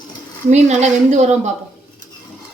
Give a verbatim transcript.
மீன் நல்லா வெந்து வரும் பார்ப்போம்.